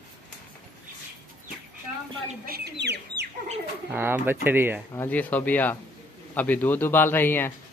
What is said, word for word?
हाँ बछड़ी है। हाँ जी सोबिया अभी दूध उबाल रही है।